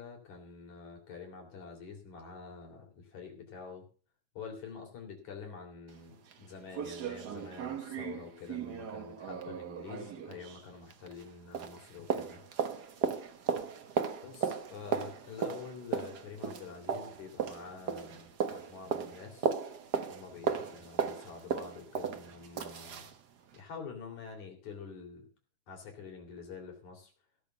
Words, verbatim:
كان كريم عبد العزيز مع الفريق بتاعه. هو الفيلم اصلا بيتكلم عن زمان، يعني Footsteps on the زمان concrete, الثوره وكده لما كانوا female بيتحاربوا uh, الانجليز high ايام ما heels. كانوا محتلين مصر وكده. بس ففي الاول كريم عبد العزيز بيبقى معاه مجموعه من الناس، هما بيساعدوا بعض وكده ان هم يحاولوا ان هم يعني يقتلوا العساكر الانجليزيه اللي في مصر